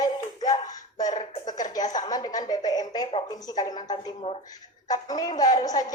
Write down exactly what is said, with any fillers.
juga ber, bekerja sama dengan B P M P Provinsi Kalimantan Timur. Kami baru saja